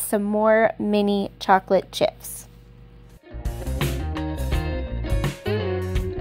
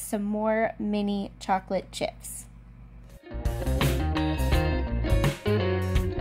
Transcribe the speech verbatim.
some more mini chocolate chips.